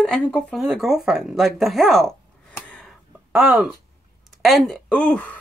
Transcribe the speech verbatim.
and then go for another girlfriend. Like, the hell? Um, and, ooh,